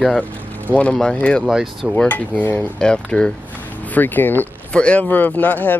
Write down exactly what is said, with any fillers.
Got one of my headlights to work again after freaking forever of not having